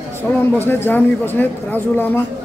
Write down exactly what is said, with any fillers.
Salman Basnet, Janhvi Basnet, Raju Lama